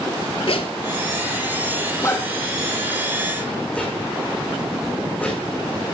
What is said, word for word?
(no speech)